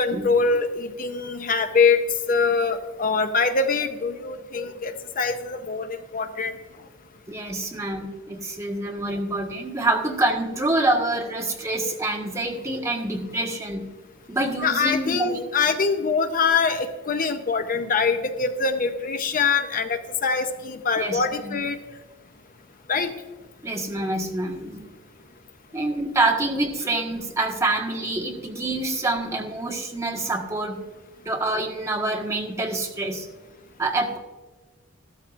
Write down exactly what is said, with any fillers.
control eating habits? Uh, or by the way, do you think exercise is more important? Yes, ma'am. Exercise are more important. We have to control our uh, stress, anxiety, and depression by No, I using think the. I think both are equally important. Diet gives the nutrition and exercise keep our Yes, body ma'am. fit, right? Yes, ma'am. Yes, ma'am. And talking with friends or family, it gives some emotional support to, uh, in our mental stress. Uh,